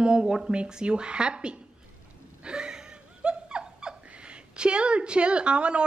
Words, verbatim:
more what makes you happy. Chill, chill.